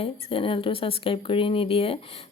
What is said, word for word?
চেনেলটো ছাবস্ক্ৰাইব কৰি নিদিয়ে